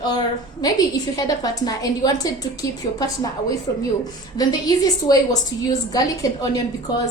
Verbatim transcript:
Or maybe if you had a partner and you wanted to keep your partner away from you, then the easiest way was to use garlic and onion, because